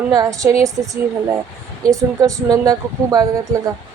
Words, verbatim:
हमने आश्चर्य से सिर हिलाया। ये सुनकर सुनंदा को खूब आघात लगा।